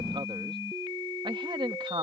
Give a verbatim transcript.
with others, I hadn't